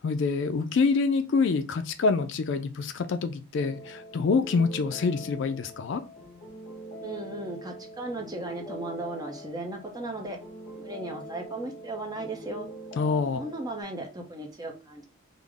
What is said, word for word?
それで、受け入れにくい価値観の違いにぶつかった時って、どう気持ちを整理すればいいですか？うんうん、価値観の違いに戸惑うのは自然なことなので、無理に抑え込む必要はないですよ。あどんなあ。場面で特に強く感じますか？